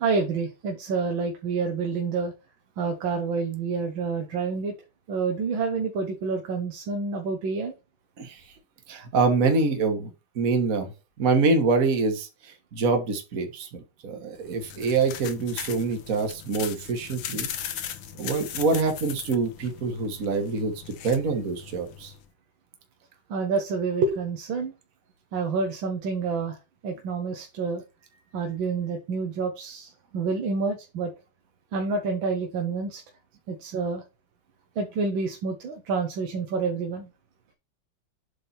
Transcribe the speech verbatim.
I agree. It's uh, like we are building the uh, car while we are uh, driving it. Uh, do you have any particular concern about A I? Uh, many uh, main uh, My main worry is job displacement. Uh, if A I can do so many tasks more efficiently, what what happens to people whose livelihoods depend on those jobs? Uh, that's a vivid concern. I've heard something uh, economists uh, arguing that new jobs will emerge, but I'm not entirely convinced. It's uh, it will be smooth transition for everyone.